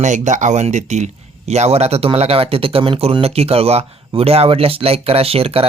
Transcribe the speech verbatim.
एकदा आव्हान देतील. यावर आता तुम्हाला काय वाटते ते कमेंट करून नक्की कळवा. व्हिडिओ आवडल्यास लाईक करा, शेअर करा.